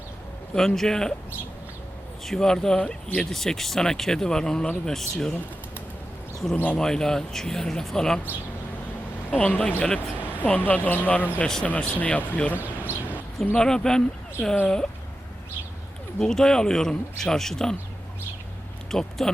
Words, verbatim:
Önce civarda yedi sekiz tane kedi var, onları besliyorum. Kuru mamayla, ciğerle falan. Onda gelip, onda da onların beslemesini yapıyorum. Bunlara ben e, buğday alıyorum çarşıdan, toptan.